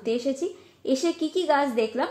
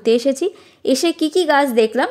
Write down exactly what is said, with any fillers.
এসেছি, এসে কি কি গাছ দেখলাম